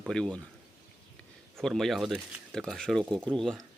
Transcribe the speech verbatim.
Поріон. Форма ягоди така широко округла,